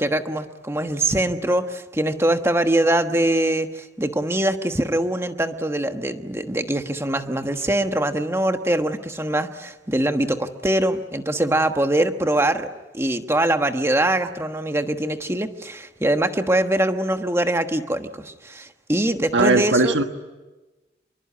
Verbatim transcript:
Y acá como, como es el centro, tienes toda esta variedad de, de comidas que se reúnen, tanto de, la, de, de, de aquellas que son más, más del centro, más del norte, algunas que son más del ámbito costero. Entonces vas a poder probar y toda la variedad gastronómica que tiene Chile. Y además que puedes ver algunos lugares aquí icónicos. Y después a ver, de eso... ¿cuáles son?